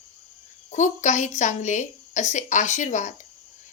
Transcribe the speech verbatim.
खूप काही चांगले असे आशीर्वाद